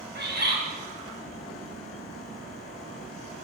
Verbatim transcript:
(no speech)